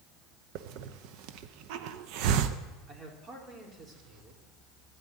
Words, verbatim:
I have partly anticipated